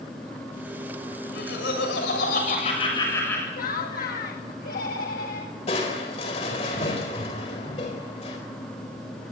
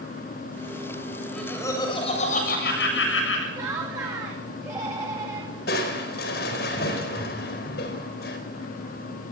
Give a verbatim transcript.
(no speech)